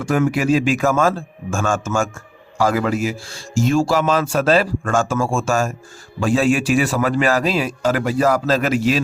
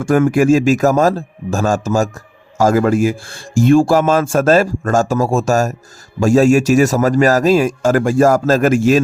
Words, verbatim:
प्रतिबिंब के लिए बी का मान धनात्मक। आगे बढ़िए, u का मान सदैव ऋणात्मक होता है। भैया ये चीजें समझ में आ गई हैं? अरे भैया आपने अगर ये